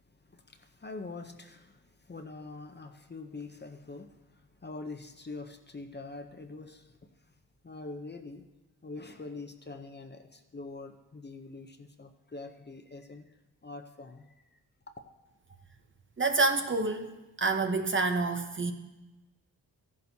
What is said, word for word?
I watched one uh, a few weeks ago about the history of street art. It was uh, really visually stunning and explored the evolutions of graffiti as an art form. That sounds cool. I'm a big fan of